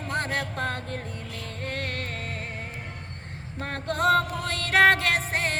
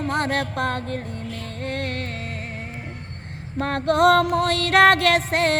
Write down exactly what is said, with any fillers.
আমার পাগলি মেয়ে, মাগো মইরা গেছে।